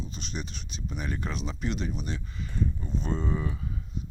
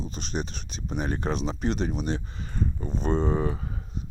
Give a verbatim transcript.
Уточнити, що ці панелі якраз на південь, вони в